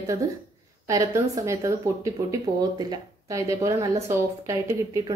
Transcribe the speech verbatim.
അത് പരത്തുന്ന സമയത്ത് അത് പൊട്ടി പൊട്ടി പോകത്തില്ല. ഇതേപോലെ നല്ല സോഫ്റ്റ് ആയിട്ട് കിട്ടിയിട്ടുണ്ട്.